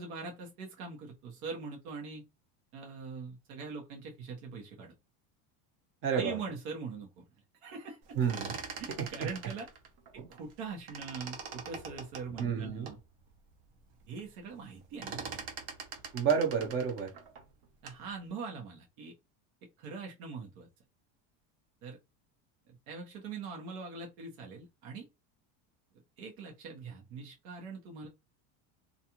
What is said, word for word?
बारा तास तेच काम करतो, सर म्हणतो आणि अ, सगळ्या लोकांच्या खिशातले पैसे काढतो. अरे काहीही म्हण, बापरे! सर म्हणू नको. हं. कारण त्याला एक खोटं हसणं, खोटं सर, सर म्हणणं, हं. हे सगळं माहिती आहे ना त्याला. बरोबर, बरोबर. हा अनुभव आला मला, की ते खरं असणं महत्वाचं आहे. तर त्यापेक्षा तुम्ही नॉर्मल वागलात तरी चालेल आणि एक लक्षात घ्या, निष्कारण तुम्हाला